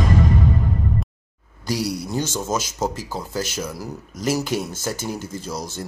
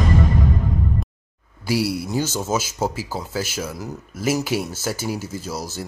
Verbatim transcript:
The news of Hush Puppy confession linking certain individuals in